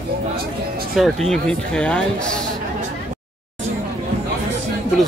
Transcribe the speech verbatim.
thirteen, vinte reais.